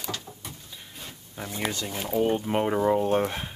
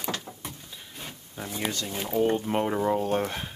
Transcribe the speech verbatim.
I'm using an old Motorola